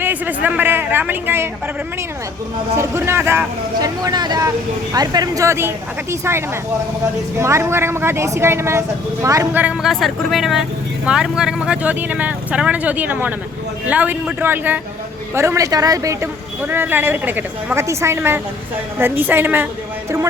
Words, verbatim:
சிவசிதம்பர ராமலிங்காய பரபிரம்மணே நம. சர்க்குருநாதா சண்முகநாதா அருப்பெரும் ஜோதி அகத்தீசாய நம. மாறுமுகரங்கமகா தேசிகாய நம. மாறுமுகரங்கமகா சர்க்குருவே நம. மாறுமுகரங்கமகா ஜோதி நம. சரவண ஜோதிய நமோ நம. எல்லா உயிரின் முற்று வாழ்க. பருவமழை தவறாது போயிட்டும் முருகர்கள் அனைவரும் கிடைக்கட்டும். மகத்தீசாய நம. தந்தீசாய நம. திருமூல